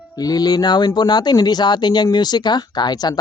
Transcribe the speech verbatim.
Lilinawin po natin, hindi sa atin yung music ha. Kahit saan